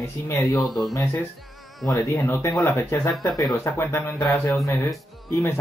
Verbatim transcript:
mes y medio, dos meses. Como les dije, no tengo la fecha exacta, pero esta cuenta no entraba hace dos meses y me